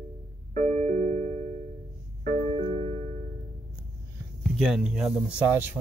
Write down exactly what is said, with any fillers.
Again, you have the massage